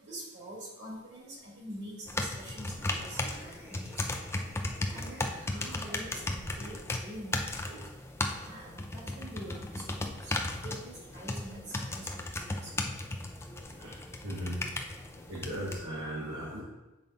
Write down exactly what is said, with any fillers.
This false confidence, I think, makes discussions less interesting, and it makes people very negative. And that's when the learning stops. It just hides in that silence between us. Mhm. It does, and uh,